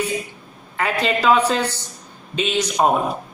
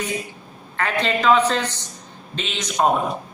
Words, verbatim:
athetosis, D is all.